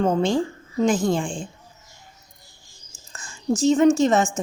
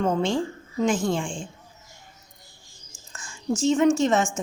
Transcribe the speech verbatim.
मुँह में नहीं आए। जीवन की वास्तविकता